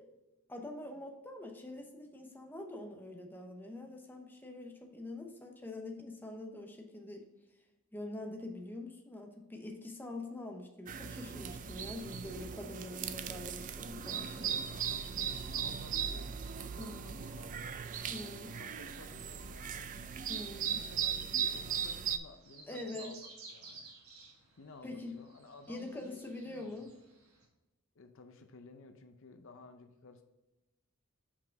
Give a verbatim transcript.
Adam öyle modda ama çevresindeki insanlar da ona öyle davranıyor. Herhalde sen bir şeye böyle çok inanırsan çevrendeki insanları da o şekilde yönlendirebiliyor musun artık? Bir etkisi altına almış gibi çok düşünüyorsun ya. Biz böyle kadınların modayla falan. Evet. Yine Peki aldatıyor. Hani yeni adam karısı biliyor mu? e, tabii şüpheleniyor çünkü daha önceki karısı